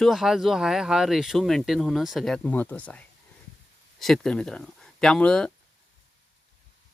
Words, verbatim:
To हा जो आहे हा रेशो मेंटेन होणं सगळ्यात महत्त्वाचं आहे शेतकरी मित्रांनो. त्यामुळं